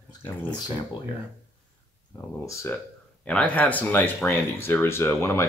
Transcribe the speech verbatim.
Let's get a little sample here. A little sip. And I've had some nice brandies. There was uh, one of my